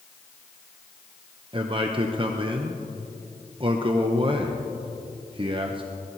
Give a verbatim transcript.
"Am I to come in, or go away?" he asked.